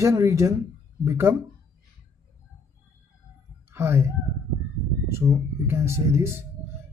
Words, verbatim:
region become high. So we can say this